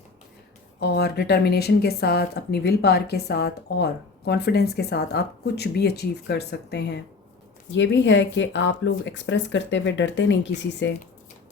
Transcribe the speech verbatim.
और डिटर्मिनेशन के साथ, अपनी विल पावर के साथ और कॉन्फिडेंस के साथ आप कुछ भी अचीव कर सकते हैं। ये भी है कि आप लोग एक्सप्रेस करते हुए डरते नहीं किसी से,